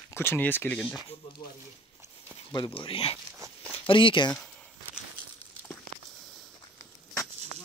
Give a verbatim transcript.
कुछ नहीं है इसके लिए अंदर, बदबू आ रही है। अरे ये क्या है?